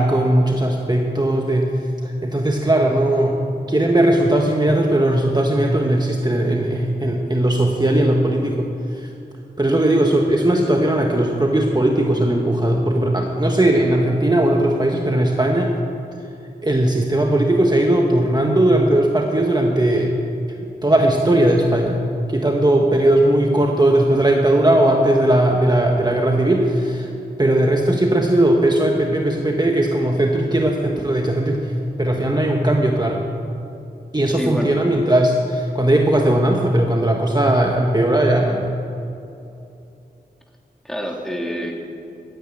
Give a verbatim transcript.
con muchos aspectos de... Entonces, claro, no quieren ver resultados inmediatos, pero los resultados inmediatos no existen en, en, en lo social y en lo político. Pero es lo que digo, es una situación a la que los propios políticos han empujado. Porque, no sé, en Argentina o en otros países, pero en España el sistema político se ha ido turnando durante dos partidos durante toda la historia de España, quitando periodos muy cortos después de la dictadura o antes de la, de la, de la guerra civil. Pero de resto siempre ha sido P S O E, P P, P S O E, P P, que es como centro izquierda, centro derecha, centro, pero al final no hay un cambio claro. Y eso sí, funciona bueno. mientras, cuando hay épocas de bonanza, pero cuando la cosa empeora ya... Claro, eh,